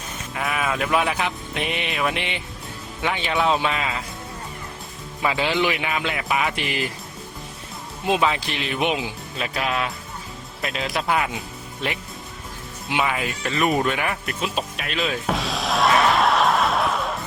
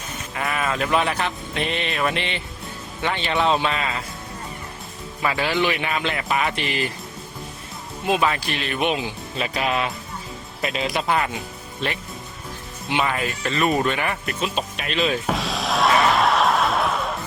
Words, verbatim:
อ้าวเรียบร้อยแล้วครับนี่วันนี้ร่างจากเรามามาเดินลุยน้ำแหล่ปลาที่หมู่บ้านคีรีวงศ์แล้วก็ไปเดินสะพานเล็กใหม่เป็นรูด้วยนะปิดคนตกใจเลย